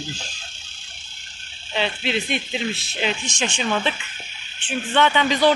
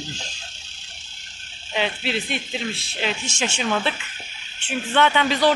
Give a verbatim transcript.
Evet, birisi ittirmiş. Evet, hiç şaşırmadık. Çünkü zaten biz orada